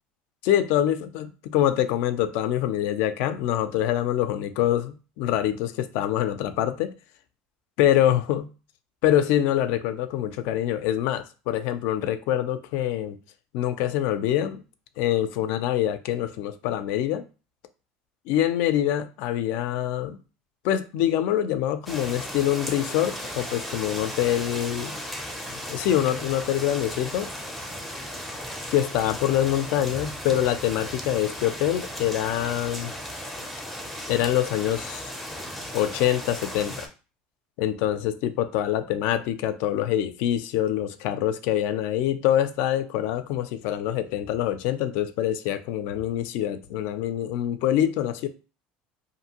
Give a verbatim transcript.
Sí, toda mi, fa- como te comento, toda mi familia es de acá. Nosotros éramos los únicos raritos que estábamos en otra parte. Pero, pero sí, no la recuerdo con mucho cariño. Es más, por ejemplo, un recuerdo que nunca se me olvida, eh, fue una Navidad que nos fuimos para Mérida y en Mérida había, pues, digámoslo llamado como un estilo, un resort o pues como un hotel, sí, un, hot- un hotel grandecito que estaba por las montañas, pero la temática de este hotel era, eran los años ochenta setenta. Entonces, tipo, toda la temática, todos los edificios, los carros que habían ahí, todo estaba decorado como si fueran los setenta los ochenta entonces parecía como una mini ciudad, una mini, un pueblito, una ciudad.